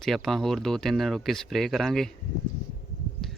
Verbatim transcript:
ਤੇ ਆਪਾਂ ਹੋਰ ਦੋ ਤਿੰਨ ਦਿਨ ਰੁਕ ਕੇ ਸਪਰੇਅ ਕਰਾਂਗੇ।